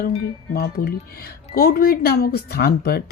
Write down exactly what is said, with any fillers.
करूंगी। माँ बोली, कोटवेट नामक स्थान पर